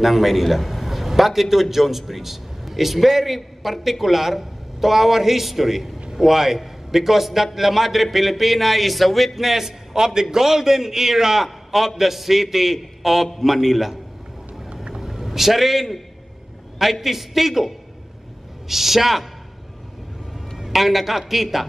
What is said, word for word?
ng Maynila. Bakit to Jones Bridge? It's very particular to our history. Why? Because that La Madre Pilipina is a witness of the golden era of the city of Manila. Siya rin ay testigo. Siya ang nakakita